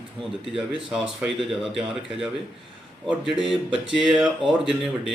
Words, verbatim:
ਹੋਣ ਦਿੱਤੀ ਜਾਵੇ, ਸਾਫ਼ ਸਫਾਈ ਦਾ ਜ਼ਿਆਦਾ ਧਿਆਨ ਰੱਖਿਆ ਜਾਵੇ। ਔਰ ਜਿਹੜੇ ਬੱਚੇ ਆ ਔਰ ਜਿੰਨੇ ਵੱਡੇ